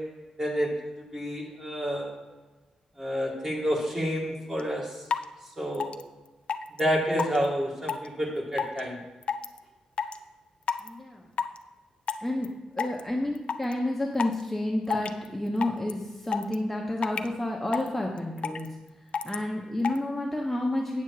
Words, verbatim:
then it will be a, a thing of shame for us. So that is how some people look at time. Yeah. And uh, I mean, time is a constraint that, you know, is something that is out of our, all of our controls. And, you know, no matter how much we